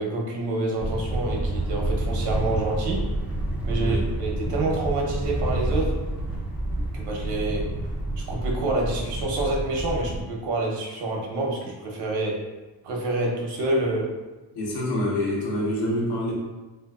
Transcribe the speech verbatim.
avec aucune mauvaise intention et qui était en fait foncièrement gentil. Mais j'ai été tellement traumatisé par les autres que bah, je, les... je coupais court à la discussion sans être méchant, mais je coupais court à la discussion rapidement parce que je préférais, préférais être tout seul. euh, Et ça, t'en avais, t'en avais jamais parlé?